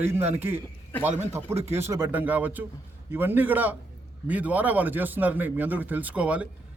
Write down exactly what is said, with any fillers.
జరిగిన దానికి వాళ్ళ మీద తప్పుడు కేసులు పెట్టడం కావచ్చు, ఇవన్నీ కూడా మీ ద్వారా వాళ్ళు చేస్తున్నారని మీ అందరికీ తెలుసుకోవాలి.